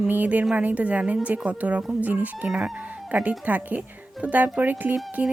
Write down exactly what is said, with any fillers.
মেয়েদের মানেই তো জানেন যে কত রকম জিনিস কেনাকাটির থাকে। তো তারপরে ক্লিপ কিনে